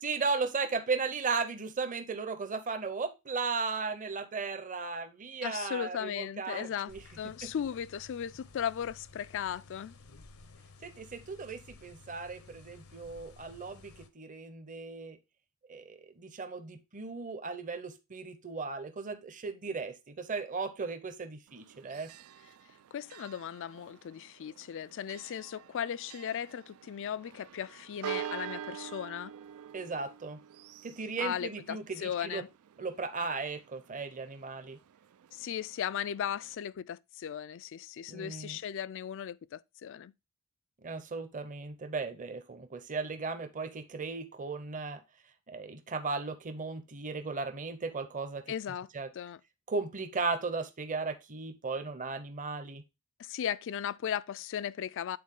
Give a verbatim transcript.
Sì, no, lo sai che appena li lavi, giustamente loro cosa fanno? Opla, nella terra, via, Assolutamente, rivoltarci. esatto. Subito, subito, tutto lavoro sprecato. Senti, se tu dovessi pensare, per esempio, all'hobby che ti rende, ehm, diciamo di più a livello spirituale, cosa t sce diresti? Cosa occhio che questo è difficile, eh. Questa è una domanda molto difficile, cioè nel senso, quale sceglierei tra tutti i miei hobby che è più affine alla mia persona? Esatto. Che ti Ah, riempie di più, che dici l'equitazione. lo lo pra ah, ecco, f eh, gli animali. Sì, sì, a mani basse l'equitazione, sì, sì, se dovessi Mh. sceglierne uno l'equitazione. Assolutamente. Beh beh, comunque sia il legame poi che crei con, ehm, il cavallo che monti regolarmente è qualcosa che penso sia Esatto. complicato da spiegare a chi poi non ha animali. Sì, a chi non ha poi la passione per i cava